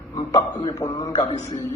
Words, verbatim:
M'pas répondre moun k'ap essayer